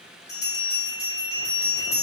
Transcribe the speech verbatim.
(no speech)